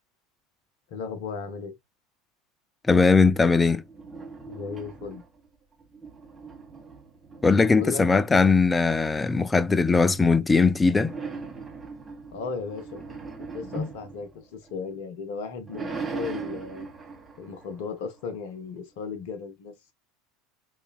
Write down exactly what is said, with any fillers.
إيه الأخبار عامل إيه؟ تمام، انت عامل ايه؟ زي الفل. بقول لك، انت بقول لك سمعت عن آه، المخدر اللي هو اسمه الدي ام تي ده؟ آه يا باشا، كنت لسه أصلا هسألك نفس السؤال. يعني ده واحد من أشهر ال- المخدرات أصلا، يعني إثارة للجدل الناس.